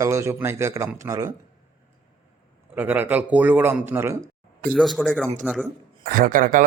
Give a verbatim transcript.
Colour చొప్పున అయితే ఇక్కడ అమ్ముతున్నారు. రకరకాల కోళ్ళు కూడా అమ్ముతున్నారు. పిల్లోస్ కూడా ఇక్కడ అమ్ముతున్నారు. రకరకాల